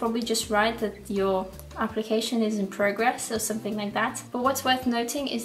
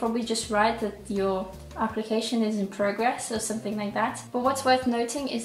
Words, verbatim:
probably just write that your application is in progress or something like that. But what's worth noting is